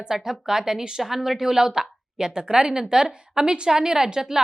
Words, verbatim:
चा ठपका त्यांनी शहांवर ठेवला होता। या तक्रारीनंतर अमित शहांनी राज्यातला